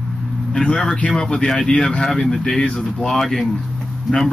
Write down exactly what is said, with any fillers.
And whoever came up with the idea of having the days of the blogging number